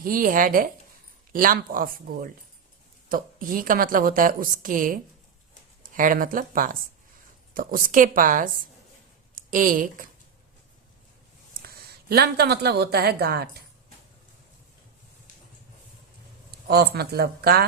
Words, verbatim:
He had a lump of gold. तो ही का मतलब होता है उसके, हैड मतलब पास, तो उसके पास एक, लंप का मतलब होता है गांठ, ऑफ मतलब का,